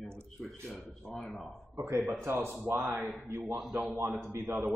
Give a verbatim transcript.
You know, with switch, yeah, it's on and off. Okay, but tell us why you want don't want it to be the other way.